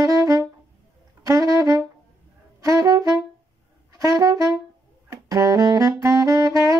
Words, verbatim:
(no speech)